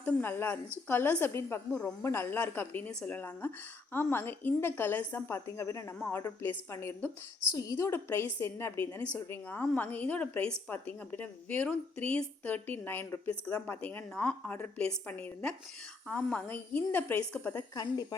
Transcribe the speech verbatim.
நல்லா இருந்துச்சு. கலர்ஸ் அப்படின்னு பார்க்கும்போது ரொம்ப நல்லா இருக்குது அப்படின்னு சொல்லலாங்க. ஆமாங்க, இந்த கலர்ஸ் தான் பார்த்திங்க அப்படின்னா நம்ம ஆர்டர் ப்ளேஸ் பண்ணியிருந்தோம். ஸோ இதோட ப்ரைஸ் என்ன அப்படின்னு தானே சொல்கிறீங்க. ஆமாங்க, இதோட ப்ரைஸ் பார்த்திங்க அப்படின்னா வெறும் த்ரீ தேர்ட்டி நைன் ருபீஸ்க்கு தான் பார்த்திங்கன்னா நான் ஆர்டர் ப்ளேஸ் பண்ணியிருந்தேன். ஆமாங்க, இந்த ப்ரைஸ்க்கு பார்த்தா கண்டிப்பாக